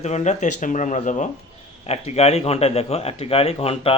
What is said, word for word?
বন্ধুরা তেইশ নম্বর আমরা যাব। একটি গাড়ি ঘন্টায়, দেখো একটি গাড়ি ঘন্টা